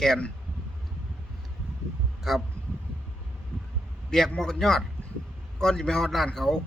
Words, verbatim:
แกนครับเบียกมอกยอดก้อนจะไปฮอดด้านเขา